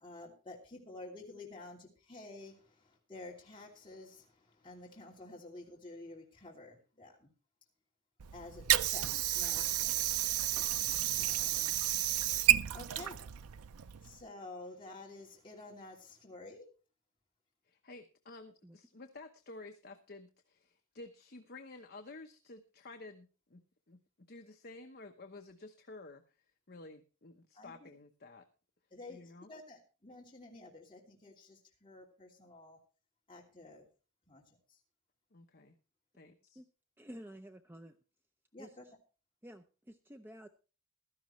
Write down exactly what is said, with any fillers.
uh, but people are legally bound to pay their taxes, and the council has a legal duty to recover them as it affects nationally. Um, okay, so that is it on that story. Hey, um, with that story stuff, did did she bring in others to try to do the same, or, or was it just her really stopping um, that? They you know? Don't mention any others. I think it's just her personal act of conscience. Okay, thanks. And I have a comment. Yeah, it's, yeah, it's too bad